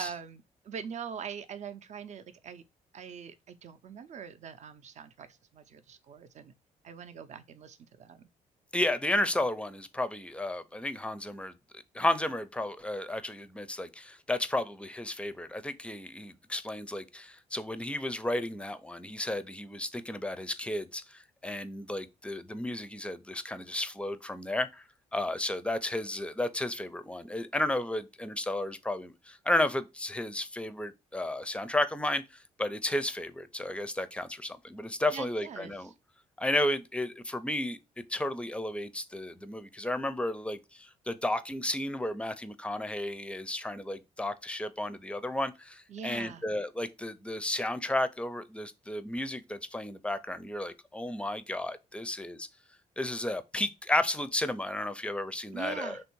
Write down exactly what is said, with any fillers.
Um, but no, I as I'm trying to like I I I don't remember the um soundtracks as much or the scores, and I want to go back and listen to them. Yeah, the Interstellar one is probably. Uh, I think Hans Zimmer. Hans Zimmer probably uh, actually admits like that's probably his favorite. I think he, he explains like so when he was writing that one, he said he was thinking about his kids and like the the music. He said just kind of just flowed from there. Uh, so that's his uh, that's his favorite one. I, I don't know if it, Interstellar is probably. I don't know if it's his favorite uh, soundtrack of mine, but it's his favorite. So I guess that counts for something. But it's Yeah, definitely it like I know. does. I know it, it for me it totally elevates the the movie because I remember like the docking scene where Matthew McConaughey is trying to like dock the ship onto the other one, and Yeah. uh, like the the soundtrack over the the music that's playing in the background, you're like, oh my god, this is this is a peak absolute cinema. I don't know if you've ever seen that. Uh, Yeah.